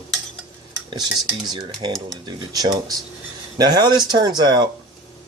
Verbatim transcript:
It's just easier to handle to do the chunks. Now how this turns out,